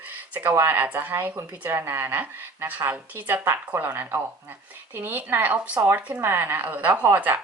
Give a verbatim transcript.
จักรวาลอาจจะให้คุณพิจารณานะนะคะที่จะตัดคนเหล่านั้นออกนะทีนี้ Nine of Swords ขึ้นมานะเออแล้วพอจะ